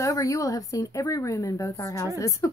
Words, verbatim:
over, you will have seen every room in both our houses.